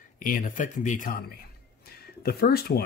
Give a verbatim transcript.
and affecting the economy. The first one